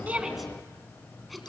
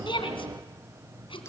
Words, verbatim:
Damn it!